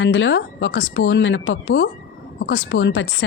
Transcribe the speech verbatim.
అందులో ఒక స్పూన్ మినపప్పు, ఒక స్పూన్ పచ్చి